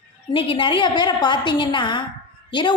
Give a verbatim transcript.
இன்றைக்கி நிறைய பேரை பார்த்தீங்கன்னா ஏதோ